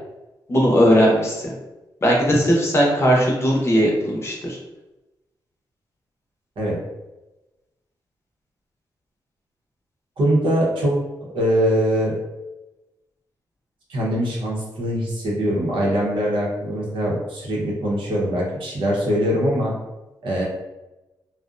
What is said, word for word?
bunu öğrenmişsin. Belki de sırf sen karşı dur diye yapılmıştır. Evet. Konuda çok e, kendimi şanslı hissediyorum. Ailemle alakalı mesela sürekli konuşuyorum. Belki bir şeyler söylüyorum ama e,